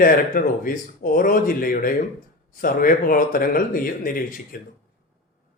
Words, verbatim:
Director office ഓരോ ജില്ലയുടെയും survey പ്രവർത്തനങ്ങൾ നിരീക്ഷിക്കുന്നു.